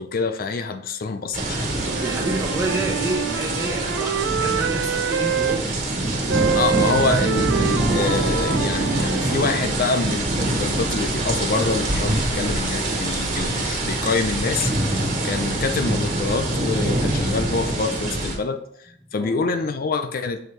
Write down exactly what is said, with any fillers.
وكده، فهي هتبص لهم بصة. يا حبيبي ابويا ده ايه؟ اه ما هو ال- يعني في واحد بقى من الضباط اللي بيقفوا بره وبيحاول يتكلم الناس، بي- بيقيم الناس، كان كاتب مذكرات وكان شغال هو في بار في وسط البلد. فبيقول ان هو كانت